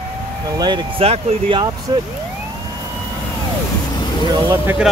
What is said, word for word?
I'm going to lay it exactly the opposite. We're going to let pick it up.